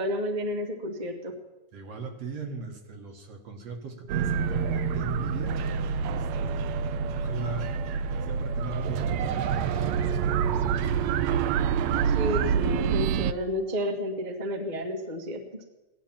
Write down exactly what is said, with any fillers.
vaya muy bien en ese concierto. Igual a ti en este, los uh, conciertos que te presentan. Ojalá siempre tengamos. Sí, sí, muy chévere, muy chévere sentir esa energía en los conciertos.